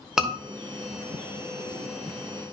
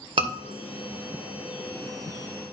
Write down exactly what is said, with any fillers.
(no speech)